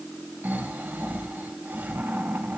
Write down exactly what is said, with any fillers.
(no speech)